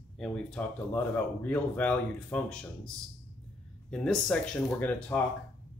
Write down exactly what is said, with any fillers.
and we've talked a lot about real valued functions. In this section, we're going to talk